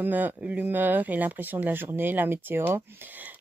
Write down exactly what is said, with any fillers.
l'humeur et l'impression de la journée, la météo.